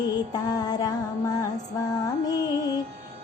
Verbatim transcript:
Sitarama Swamy